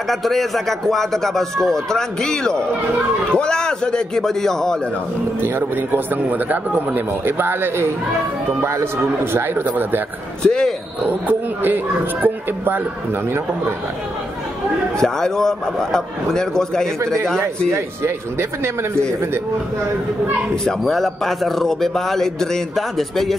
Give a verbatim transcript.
K três, K quatro, Cabasco, tranquilo. Golaço da equipe de John Holland. Tinha o botinho costa ng mundo, cabe como nemo. E vale e, kung vale siguro ko Jairo dapat attack. Sim. O kung e, kung e vale, não me não compreendo. Jairo, mulher costa que entregar. Sim, yes, yes. Um defender, mas não defender. Samuel passa robe vale trinta, depois